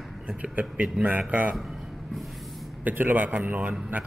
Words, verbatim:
จุดไปปิดมาก็เป็นชุดระบายความร้อนนะครับ